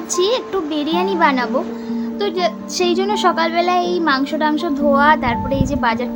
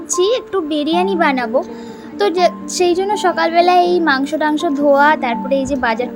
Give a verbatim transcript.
একটু বিরিয়ানি বানাবো, তো সেই জন্য সকালবেলা এই মাংস টাংস ধোয়া, তারপরে এই যে বাজার